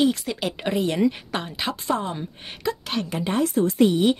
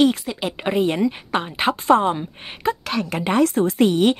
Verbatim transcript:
อีกสิบเอ็ดเหรียญตอนท็อปฟอร์มก็แข่งกันได้สูสี